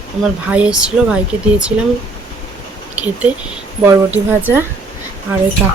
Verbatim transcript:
আমার ভাই এসেছিলো, ভাইকে দিয়েছিলাম খেতে বরবটি ভাজা আর ওই